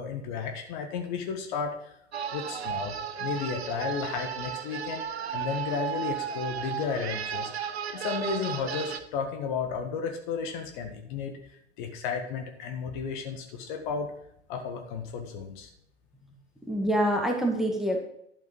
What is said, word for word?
into action, I think we should start with small, maybe a trial hike next weekend, and then gradually explore bigger adventures. It's amazing how just talking about outdoor explorations can ignite the excitement and motivations to step out of our comfort zones. Yeah, I completely agree.